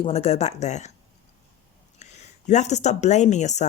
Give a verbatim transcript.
you want to go back there. You have to stop blaming yourself.